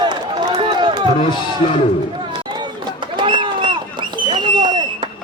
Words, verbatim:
Terus lalu